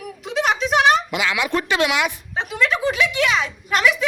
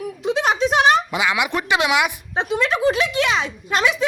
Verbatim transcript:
তুই ভাবতিস না মানে আমার খুঁজতে হবে মাছ তা তুমি তো খুঁজলে কি আজ স্বামী